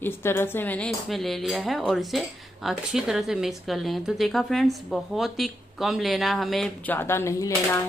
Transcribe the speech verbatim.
इस तरह से मैंने इसमें ले लिया है और इसे अच्छी तरह से मिक्स कर लेंगे। तो देखा फ्रेंड्स, बहुत ही कम लेना है हमें, ज़्यादा नहीं लेना है।